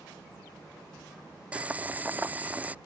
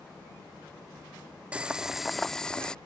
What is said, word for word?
(no speech)